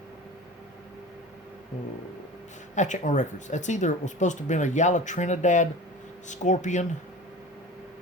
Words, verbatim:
I check my records. That's either, it was supposed to have been a Yellow Trinidad Scorpion